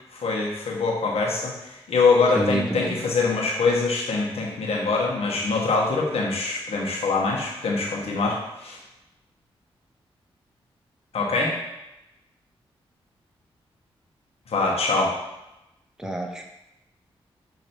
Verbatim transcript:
Foi, foi boa a conversa. Eu agora Também, tenho, tenho que ir também. fazer umas coisas, tenho, tenho que me ir embora, mas noutra altura podemos, podemos falar mais, podemos continuar. Ok? Vá, tchau. Tá.